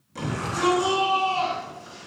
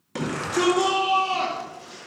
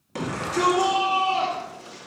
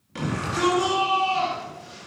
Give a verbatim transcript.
(no speech)